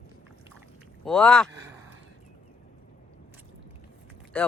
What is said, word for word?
વાહ